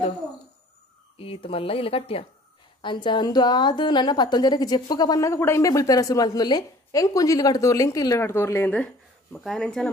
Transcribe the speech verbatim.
ఈత మళ్ళీ ఇలా కట్టియా అంచ అందు ఆదు ನನ್ನ ಪತ್ತೊಂದರಕ್ಕೆ ಜೆಪ್ಪುಗ ಬನ್ನಾಗ ಕೂಡ ಇಂಬೆ ಬುಲ್ಪೆರ ಶುರು ಮಾಡ್ತನಲ್ಲೇ ಹೆಂಗೆ ಕುಂಜಿ ಇಲ್ಲಿ ಕಟ್ತೋರ್ಲಿ ಹೆಂಗೆ ಇಲ್ಲಿ ಕಟ್ತೋರ್ಲಿ ಅಂದು ಮಕಾಯನಂಚಲ